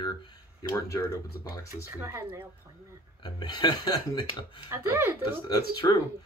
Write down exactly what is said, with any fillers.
You're, you're working Jared opens a box this week. I had a nail appointment. A nail. I did. That's, that's true.